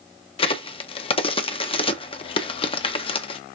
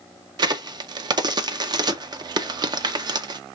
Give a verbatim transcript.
(no speech)